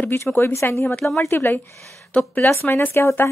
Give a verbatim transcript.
बीच में कोई भी साइन नहीं है, मतलब मल्टीप्लाई। तो प्लस माइनस क्या होता है,